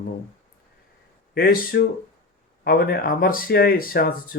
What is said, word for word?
യേശു അവനെ അമർച്ചയായി ശാസിച്ചു.